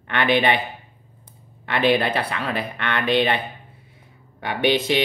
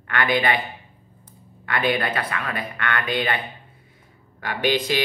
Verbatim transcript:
a đê đây, a đê đã cho sẵn rồi đây, a đê đây, và bê xê